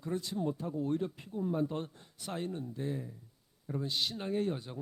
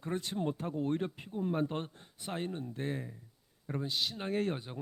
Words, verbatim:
그렇지 못하고 오히려 피곤만 더 쌓이는데, 여러분 신앙의 여정은